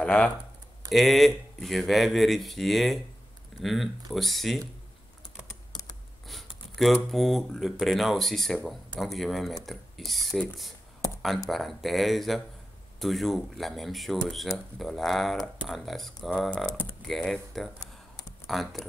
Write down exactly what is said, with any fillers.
Voilà. Et je vais vérifier hmm, aussi que pour le prénom aussi c'est bon. Donc je vais mettre ici entre parenthèses toujours la même chose, dollar underscore get entre